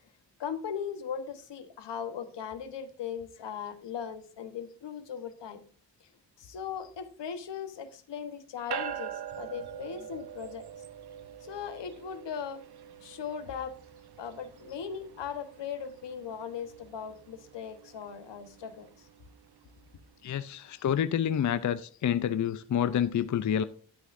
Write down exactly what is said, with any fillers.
Companies want to see how a candidate thinks, uh, learns, and improves over time. So, if freshers explain the challenges uh, they face in projects, so it would uh, show depth. Uh, but many are afraid of being honest about mistakes or uh, struggles. Yes, storytelling matters in interviews more than people realize.